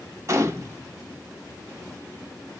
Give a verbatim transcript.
(no speech)